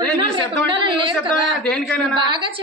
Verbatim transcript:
దేనికైనా